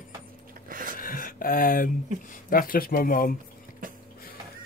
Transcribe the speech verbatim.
um, that's just my mum.